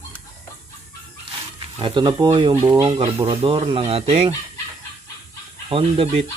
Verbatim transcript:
Ito na po yung buong karburador ng ating Honda Beat